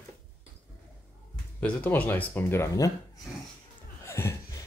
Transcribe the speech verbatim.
To to można jeść z pomidorami, nie?